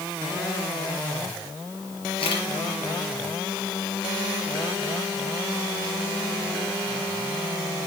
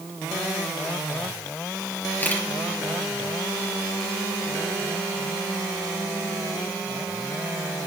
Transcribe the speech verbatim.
(no speech)